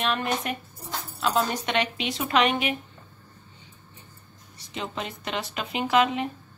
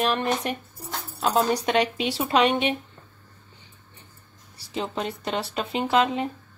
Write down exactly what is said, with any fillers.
में से। अब हम इस तरह एक पीस उठाएंगे, इसके ऊपर इस तरह स्टफिंग कर लें।